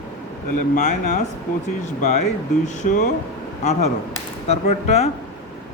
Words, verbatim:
তাহলে মাইনাস পঁচিশ বাই দুইশো আঠারো। তারপরটা